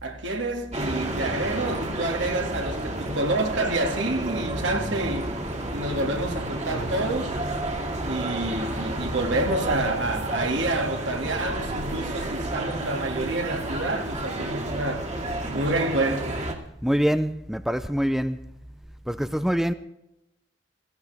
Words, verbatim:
a quiénes y te agrego, tú agregas a los que tú conozcas y así, y chance y nos volvemos a juntar todos y, y, y volvemos a, a, a ir a botanear, incluso si estamos la mayoría en la ciudad, pues hacemos una, un reencuentro. Muy bien, me parece muy bien. Pues que estés muy bien.